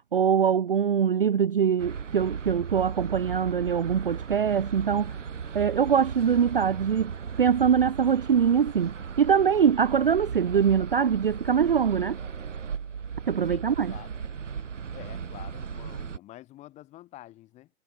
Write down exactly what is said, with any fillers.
ou algum livro de, que eu que eu estou acompanhando ali, algum podcast. Então, é, eu gosto de dormir tarde, pensando nessa rotininha assim. E também, acordando cedo, dormindo tarde, o dia fica mais longo, né? Você aproveita mais. Claro. É, claro. Mais uma das vantagens, né?